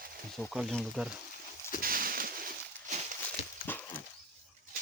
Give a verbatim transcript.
Sukal yung lugar.